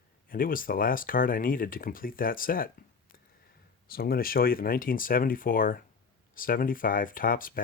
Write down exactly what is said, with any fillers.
and it was the last card I needed to complete that set. So I'm going to show you the nineteen seventy-four seventy-five Topps